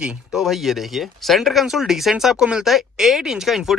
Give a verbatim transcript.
की, तो भाई ये देखिए सेंटर कंसोल डिसेंट सा आपको मिलता है। एट इंच का इनपुट